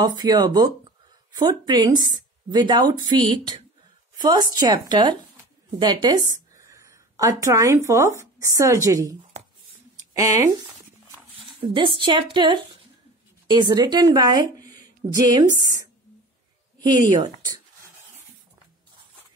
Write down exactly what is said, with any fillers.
of your book Footprints Without Feet, first chapter, that is A Triumph of Surgery. And this chapter is written by James Herriot.